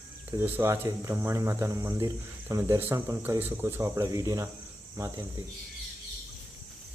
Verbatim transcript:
તો દોસ્તો આ છે બ્રહ્માણી માતાનું મંદિર, તમે દર્શન પણ કરી શકો છો આપણા વિડીયોના માધ્યમથી।